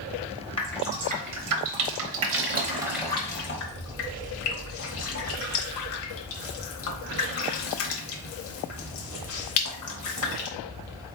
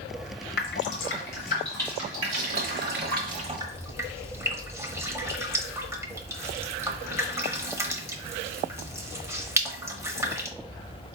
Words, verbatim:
(no speech)